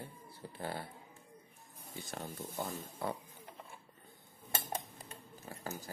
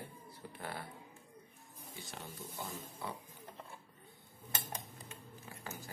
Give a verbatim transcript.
sudah bisa untuk on off.